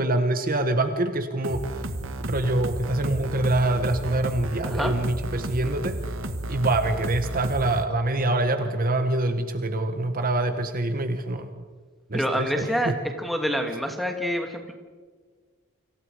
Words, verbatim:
La amnesia de Bunker, que es como rollo que estás en un búnker de la, de la Segunda Guerra Mundial, hay un bicho persiguiéndote. Y buah, me quedé estaca la, la media hora ya porque me daba miedo el bicho que no, no paraba de perseguirme y dije, no. Pero Amnesia es como de la misma saga que, por ejemplo,